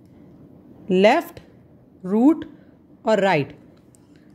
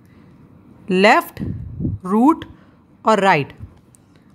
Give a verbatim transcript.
Left, root और right.